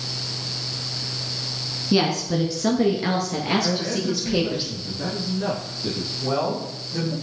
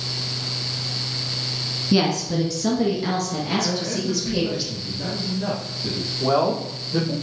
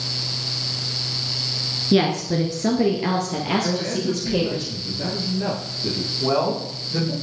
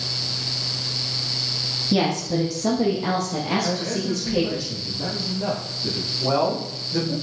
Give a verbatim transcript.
Yes, but if somebody else had asked to see his papers... That is enough. Well, the